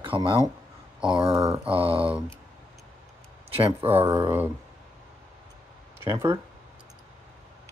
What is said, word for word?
come out are uh, champ or uh, chamfered.